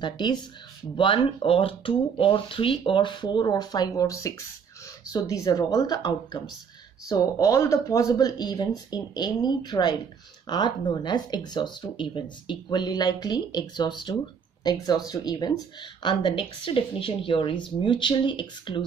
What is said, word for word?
that is one or two or three or four or five or six. So these are all the outcomes. So all the possible events in any trial are known as exhaustive events. Equally likely, exhaustive, exhaustive events. And the next definition here is mutually exclusive